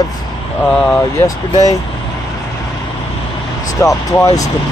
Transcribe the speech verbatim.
Uh, yesterday, stopped twice to